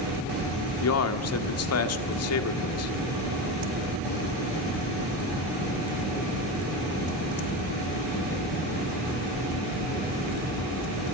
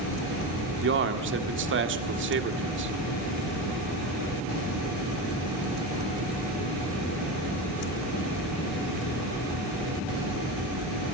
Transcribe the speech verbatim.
The arms had been slashed with saber cuts.